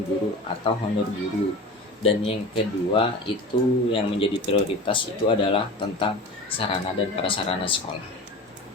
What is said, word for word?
guru atau honor guru. Dan yang kedua itu yang menjadi prioritas itu adalah tentang sarana dan prasarana sekolah.